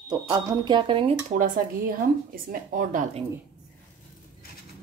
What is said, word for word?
तो अब हम क्या करेंगे, थोड़ा सा घी हम इसमें और डाल देंगे।